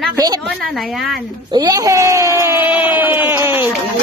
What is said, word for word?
Nakayona na yan. Yay!